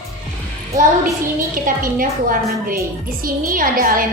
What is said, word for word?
Lalu di sini kita pindah ke warna grey. Di sini ada Alena